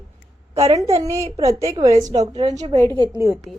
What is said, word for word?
कारण त्यांनी प्रत्येक वेळेस डॉक्टरांची भेट घेतली होती.